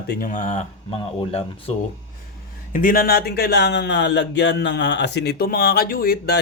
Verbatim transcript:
natin yung uh, mga ulam. So hindi na natin kailangang uh, lagyan ng uh, asin ito mga kajuit dahil